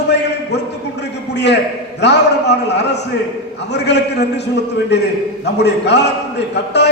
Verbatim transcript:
பொறுத்துக் கொண்டிருக்கக்கூடிய திராவிட மாடல் அரசு அவர்களுக்கு நன்றி செலுத்த வேண்டியது நம்முடைய காலத்துடைய கட்டாயம்.